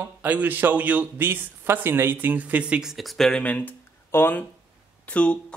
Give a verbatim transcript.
I will show you this fascinating physics experiment on two